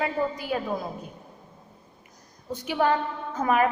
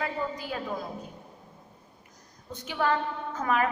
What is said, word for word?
होती है दोनों की। उसके बाद हमारे